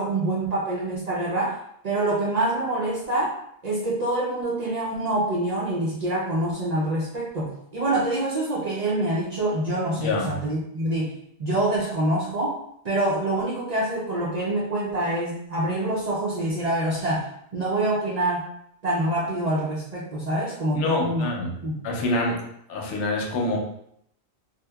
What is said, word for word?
un buen papel en esta guerra, pero lo que más me molesta es que todo el mundo tiene una opinión y ni siquiera conocen al respecto. Y bueno, te digo, eso es lo que él me ha dicho, yo no sé, yeah. o sea, yo desconozco, pero lo único que hace con lo que él me cuenta es abrir los ojos y decir, a ver, o sea, no voy a opinar tan rápido al respecto, ¿sabes? Como no, que... no, al final, al final es como